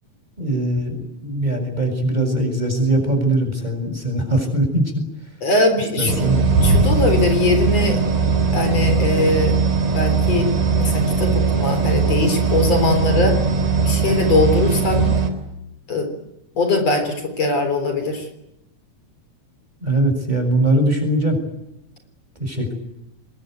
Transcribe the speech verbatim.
E, Yani belki biraz egzersiz yapabilirim sen senin adın için Ee, bir, şu, istersen. şu da olabilir yerine hani e, belki mesela kitap okuma hani değişik o zamanları bir şeyle doldurursak e, o da bence çok yararlı olabilir. Evet, yani bunları düşüneceğim. Teşekkür